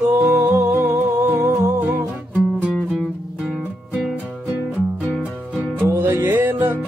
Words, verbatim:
toda llena